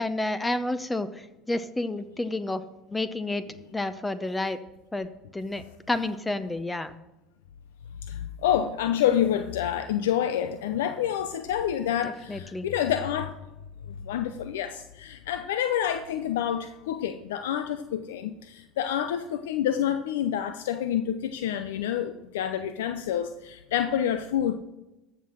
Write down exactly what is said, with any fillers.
And uh, I am also just think, thinking of making it there for the right for the ne- coming Sunday. Yeah. Oh, I'm sure you would uh, enjoy it. And let me also tell you that, you Definitely. know, the art, wonderful, yes. And whenever I think about cooking, the art of cooking, the art of cooking does not mean that stepping into kitchen, you know, gather utensils, temper your food,